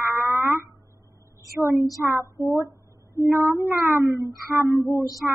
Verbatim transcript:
ชนชาวพุทธน้อมนำทำบูชา